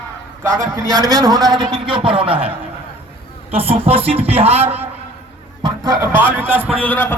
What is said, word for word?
का अगर क्रियान्वयन होना है तो किनके ऊपर होना है? तो सुपोषित बिहार बाल विकास परियोजना